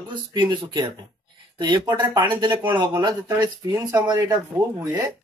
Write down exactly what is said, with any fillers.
spin सुखिया तो ये पटे पानी देले कौन हम ना जो स्पिन समय यहाँ मूव हुए